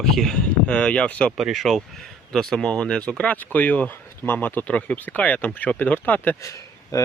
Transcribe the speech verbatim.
Я все перейшов до самого низу Градською. Мама тут трохи обсікає, я там почав підгортати.